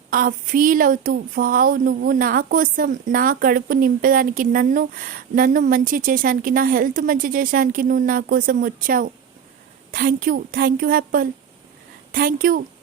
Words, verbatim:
ఆ ఫీల్ అవుతూ, వావ్ నువ్వు నా కోసం నా కడుపు నింపేదానికి, నన్ను నన్ను మంచి చేసానికి, నా హెల్త్ మంచి చేసానికి నువ్వు నా కోసం వచ్చావు. Thank you thank you Apple, thank you.